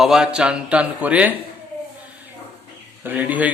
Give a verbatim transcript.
বাবা চান টান করে রেডি হয়ে